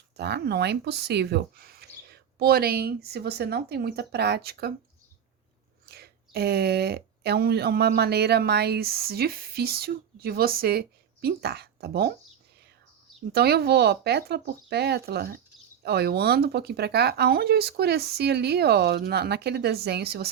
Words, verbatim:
tá? Não é impossível. Porém, se você não tem muita prática, é, é um, é uma maneira mais difícil de você pintar, tá bom? Então, eu vou, ó, pétala por pétala, ó, eu ando um pouquinho pra cá, aonde eu escureci ali, ó, na, naquele desenho, se você